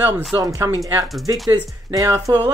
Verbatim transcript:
Melbourne Storm coming out for victors. Now, for a lot